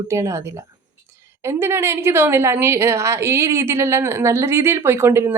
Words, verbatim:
കുട്ടിയാണ് ആദില. എന്തിനാണ് എനിക്ക് തോന്നുന്നില്ല അനി ഈ രീതിയിലെല്ലാം നല്ല രീതിയിൽ പോയിക്കൊണ്ടിരുന്ന